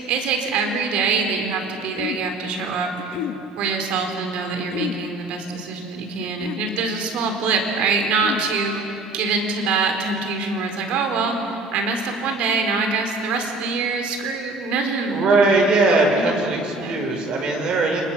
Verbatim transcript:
It takes every day that you have to be there, you have to show up for yourself and know that you're making the best decision that you can. And if there's a small blip, right, not to give in to that temptation where it's like, oh, well, I messed up one day, now I guess the rest of the year is screwed. Right, yeah, it becomes an excuse. I mean, there